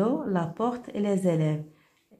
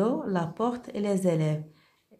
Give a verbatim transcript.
la porte et les élèves.